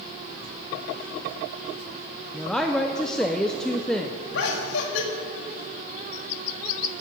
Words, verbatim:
What I write to say is two things.